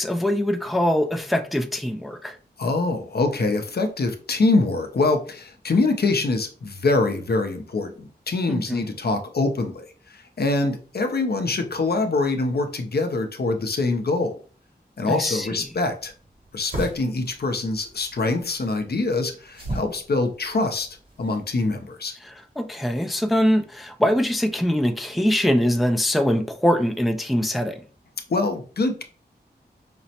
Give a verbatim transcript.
of what you would call effective teamwork. Oh, okay. Effective teamwork. Well, communication is very, very important. Teams mm-hmm. need to talk openly, and everyone should collaborate and work together toward the same goal. And I also see. respect. Respecting each person's strengths and ideas helps build trust among team members. Okay, so then why would you say communication is then so important in a team setting? Well, good